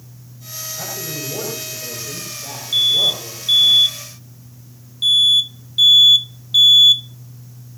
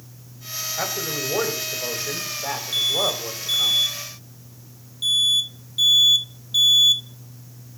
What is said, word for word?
After the rewards devotion, wrath of love was to come.